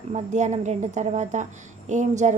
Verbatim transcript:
మధ్యాహ్నం రెండు తర్వాత ఏం జరుగు